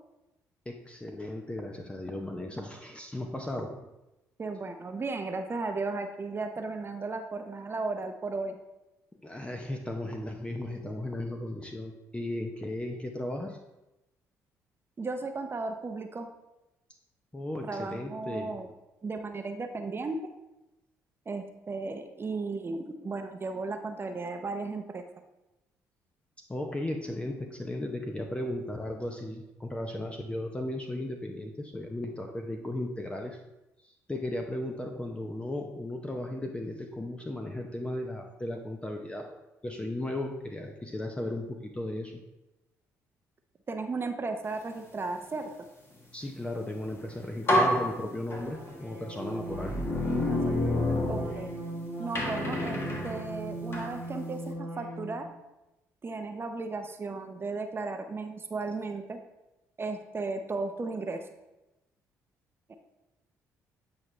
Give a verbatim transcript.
Excelente, gracias a Dios, Vanessa. ¿Hemos pasado? Qué bueno, bien, gracias a Dios, aquí ya terminando la jornada laboral por hoy. Ay, estamos en las mismas, estamos en la misma condición. ¿Y en qué, en qué trabajas? Yo soy contador público, Oh, excelente. trabajo de manera independiente, este, y bueno, llevo la contabilidad de varias empresas. Ok, excelente, excelente. Te quería preguntar algo así con relación a eso. Yo también soy independiente, soy administrador de riesgos integrales. Te quería preguntar, cuando uno, uno trabaja independiente, ¿cómo se maneja el tema de la, de la contabilidad? Porque soy nuevo, quería, quisiera saber un poquito de eso. Tenés una empresa registrada, ¿cierto? Sí, claro, tengo una empresa registrada con mi propio nombre como persona natural. Ok. No, bueno, este, una vez que empieces a facturar, tienes la obligación de declarar mensualmente este, todos tus ingresos.